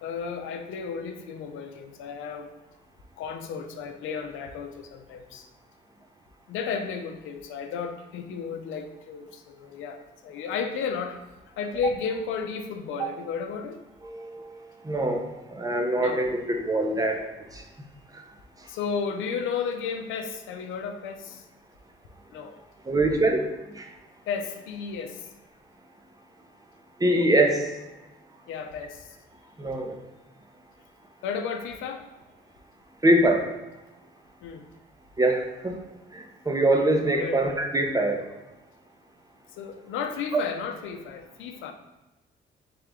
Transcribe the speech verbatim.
Uh, I play only few mobile games. I have console, so I play on that also sometimes. That I play good games. I thought you would like to. So yeah, so I play a lot. I play a game called eFootball. Have you heard about it? No, I am not E- into football that much. So do you know the game PES? Have you heard of PES? No. Which one? PES, P E S. P E S. Yeah, PES. No. Heard about FIFA? Free Fire. Hmm. Yeah. We always make fun Good. of Free Fire. So not Free Fire, not Free Fire. FIFA.